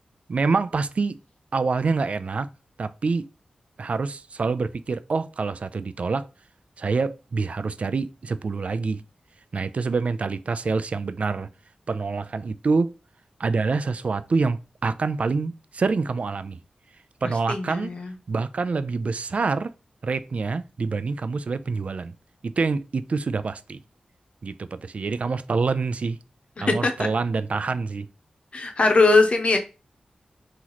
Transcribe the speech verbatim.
Memang pasti awalnya nggak enak, tapi harus selalu berpikir, oh kalau satu ditolak, saya bi- harus cari sepuluh lagi. Nah itu sebenarnya mentalitas sales yang benar. Penolakan itu adalah sesuatu yang akan paling sering kamu alami. Pastinya Penolakan ya. bahkan lebih besar rate-nya dibanding kamu sebagai penjualan. Itu yang itu sudah pasti. Gitu Pak sih. Jadi kamu harus telan sih. Kamu harus telan dan tahan sih. Harus ini ya,